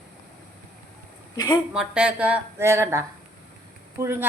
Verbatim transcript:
മുട്ടയൊക്കെ വേഗണ്ട പുഴുങ്ങ